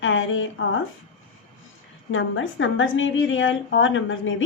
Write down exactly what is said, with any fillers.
array of numbers. numbers में भी real और numbers में भी